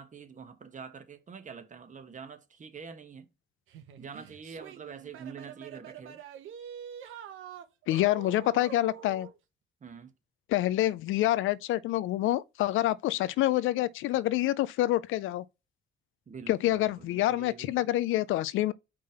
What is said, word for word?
कि वहां पर जा करके तुम्हें क्या लगता है, मतलब जाना ठीक है या नहीं है, जाना चाहिए या मतलब ऐसे ही घूम लेना चाहिए घर बैठे? यार मुझे पता है क्या लगता है, हम्म पहले वीआर हेडसेट में घूमो, अगर आपको सच में वो जगह अच्छी लग रही है तो फिर उठ के जाओ, क्योंकि बिल्कुल अगर वीआर में अच्छी बिल्कुल लग रही है तो असली में